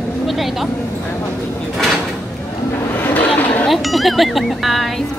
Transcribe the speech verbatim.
Gusto try ito? Gusto namin. Guys,